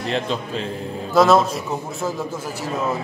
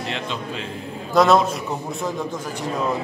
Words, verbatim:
Candidatos, eh, no, no, el concurso del doctor Sachino